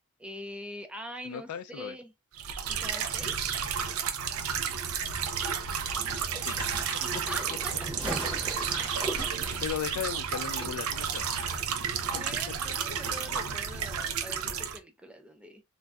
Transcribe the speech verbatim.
Eh, ay, no ¿Notar eso lo sé. ¿Quizás seis? Pero deja de buscarlo en Google, así no se va. A ver, no, no, solo recuerdo haber visto películas donde